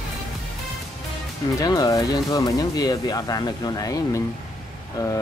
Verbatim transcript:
chẳng ở dương thôi mà những việc bị áp dụng được luôn ấy mình